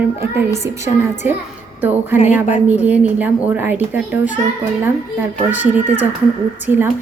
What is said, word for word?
একটা রিসেপশন আছে, তো ওখানে আবার মিলিয়ে নিলাম, ওর আইডি কার্ডটাও শো করলাম। তারপর সিঁড়িতে যখন উঠছিলাম